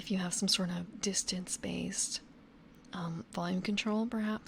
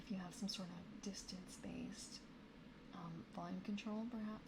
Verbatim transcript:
if you have some sort of distance-based um, volume control, perhaps